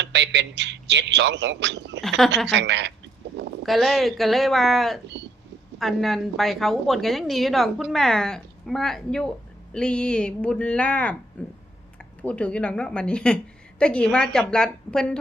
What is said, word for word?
มันไปเป็นเจ็ดสองหกข้างหน้าก็เลยก็เลยว่าอันนั้นไปเขาอุบลกันยังดีอยู่ดอกคุณแม่มายุรีบุญลาภพูดถึงอยู่ดอกเนาะบัดนี้ตะกี้ว่าจับรัดเพิ่น